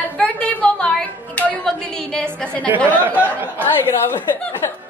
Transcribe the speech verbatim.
Birthday mo, Mark. Ikaw yung maglilinis kasi nag-birthday ka. Ay, grabe.